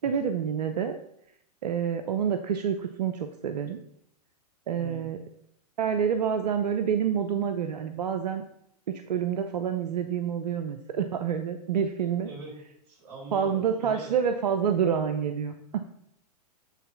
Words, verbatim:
Severim yine de. Eee, onun da kış uykusunu çok severim. Eee, Hımm. diğerleri bazen böyle benim moduma göre, hani, bazen üç bölümde falan izlediğim oluyor mesela öyle bir filmi. Evet ama Fazla taşra ve fazla durağan geliyor.